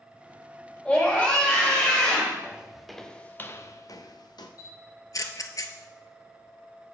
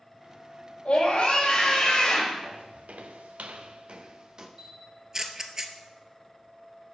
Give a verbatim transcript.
(no speech)